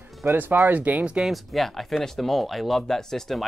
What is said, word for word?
But as far as games games, yeah, I finished them all. I loved that system.